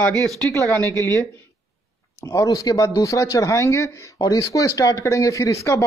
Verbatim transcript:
आगे स्टिक लगाने के लिए, और उसके बाद दूसरा चढ़ाएंगे और इसको स्टार्ट करेंगे, फिर इसका